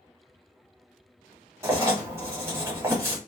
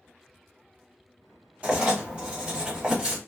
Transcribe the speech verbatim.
(no speech)